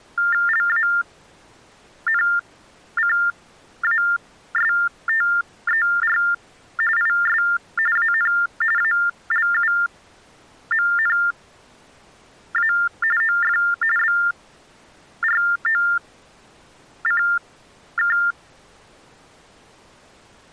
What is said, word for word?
(no speech)